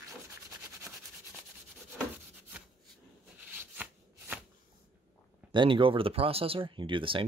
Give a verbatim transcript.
Then you go over to the processor, you do the same